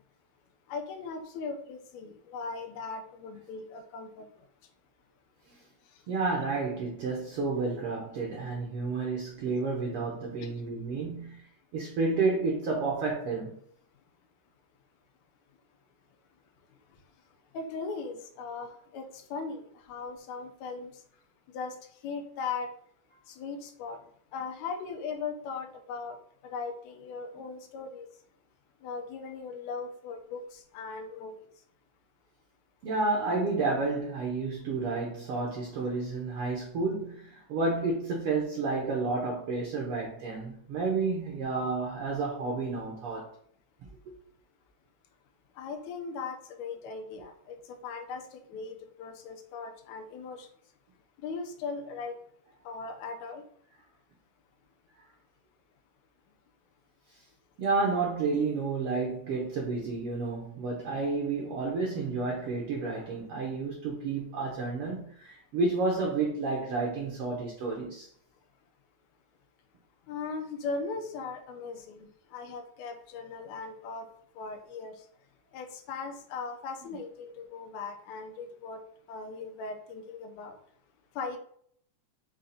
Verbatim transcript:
I can absolutely see why that would be a comfort watch. Yeah, right. It's just so well crafted, and humor is clever without the being mean. Spirited, it's a perfect film. It really is. Uh, it's funny how some films just hit that sweet spot. Uh, have you ever thought about writing your own stories, uh, given your love for books and movies? Yeah, I be dabbled. I used to write short stories in high school, but it felt like a lot of pressure back then. Maybe, yeah, as a hobby now, thought. I think that's a great idea. It's a fantastic way to process thoughts and emotions. Do you still write uh, at all? Yeah, not really. No, life gets busy, you know. But I we always enjoyed creative writing. I used to keep a journal, which was a bit like writing short stories. Uh, journals are amazing. I have kept journal and of for years. It's fas- uh, fascinating to go back and read what uh, you were thinking about five